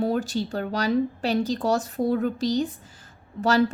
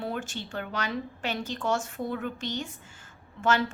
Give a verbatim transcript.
more cheaper. One pen ki cost four rupees. One